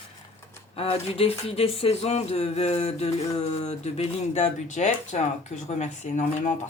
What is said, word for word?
euh, du défi des saisons de, de, de, de Belinda Budget, que je remercie énormément parce